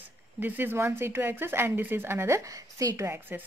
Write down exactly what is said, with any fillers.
This is one C two axis and this is another C two axis.